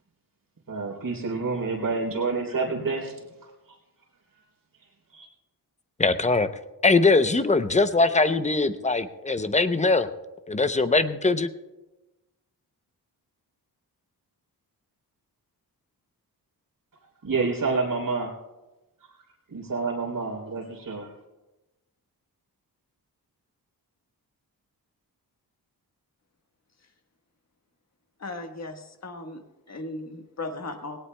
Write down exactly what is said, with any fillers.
Uh, peace in the room. Everybody enjoying their Sabbath day? Yeah, Con. Hey, Darius, you look just like how you did like as a baby now. And that's your baby picture. Yeah, you sound like my mom. You sound like my mom. That's for sure. Uh, yes, um, and Brother Hunt,